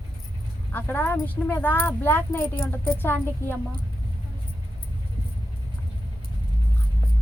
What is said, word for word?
అక్కడ మిషన్ మీద black nightie ఉంటుంది, తెచ్చా అండికి అమ్మ.